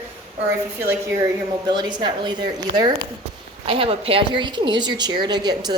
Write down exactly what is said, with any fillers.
or if you feel like your, your mobility's not really there either, I have a pad here. You can use your chair to get into